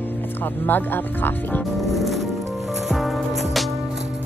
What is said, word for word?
It's called Mug Up Coffee.